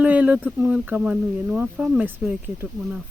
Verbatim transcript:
Hello, hello tout le monde, comment nous y est? Nous en femme, mais j'espère que tout le monde en